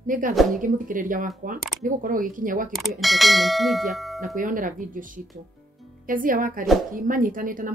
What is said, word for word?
Nĩ ngatho nyingĩ mũthikĩrĩria wakwa nĩ gũkorwo ũgĩkinya gwa Kikuyu Entertainment Media na kwĩyonera video citũ. Kezia wa Kariuki manyitanĩte na